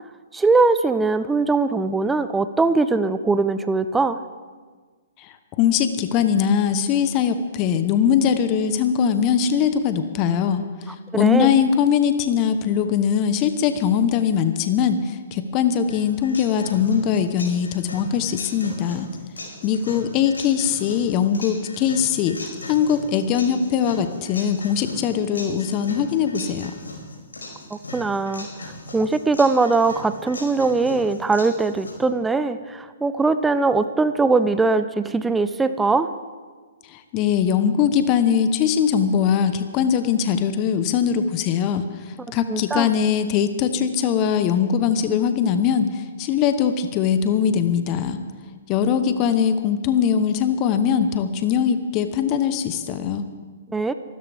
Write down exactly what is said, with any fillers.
신뢰할 수 있는 품종 정보는 어떤 기준으로 고르면 좋을까? 공식 기관이나 수의사협회 논문 자료를 참고하면 신뢰도가 높아요. 그래. 온라인 커뮤니티나 블로그는 실제 경험담이 많지만 객관적인 통계와 전문가 의견이 더 정확할 수 있습니다. 미국 에이케이씨, 영국 케이씨, 한국 애견협회와 같은 공식 자료를 우선 확인해 보세요. 그렇구나. 공식 기관마다 같은 품종이 다를 때도 있던데, 어, 그럴 때는 어떤 쪽을 믿어야 할지 기준이 있을까? 네, 연구 기반의 최신 정보와 객관적인 자료를 우선으로 보세요. 아, 각 진짜? 기관의 데이터 출처와 연구 방식을 확인하면 신뢰도 비교에 도움이 됩니다. 여러 기관의 공통 내용을 참고하면 더 균형 있게 판단할 수 있어요. 네.